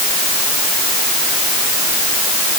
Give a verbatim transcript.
(no speech)